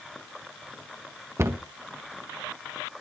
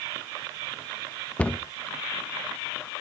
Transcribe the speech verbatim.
(no speech)